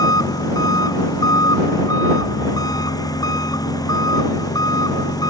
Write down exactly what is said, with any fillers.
(no speech)